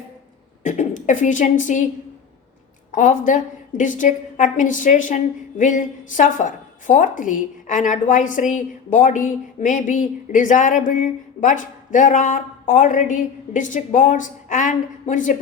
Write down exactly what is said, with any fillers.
efficiency of the district administration will suffer. Fourthly, an advisory body may be desirable, but there are already district boards and municipal